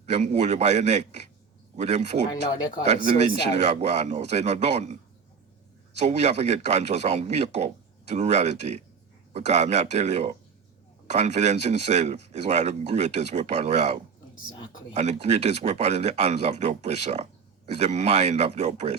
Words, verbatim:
them hold you by your neck with them foot. That's the lynching we are going now. So it's not done. So we have to get conscious and wake up to the reality. Because me I tell you, confidence in self is one of the greatest weapons we have. Exactly. And the greatest weapon in the hands of the oppressor is the mind of the oppressed.